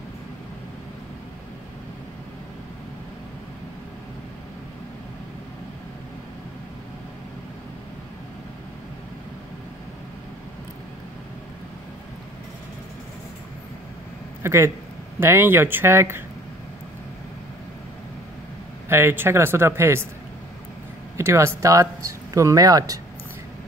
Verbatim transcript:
Okay, then you check I check the solder paste. It will start to melt